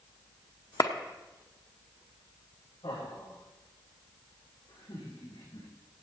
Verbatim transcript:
(no speech)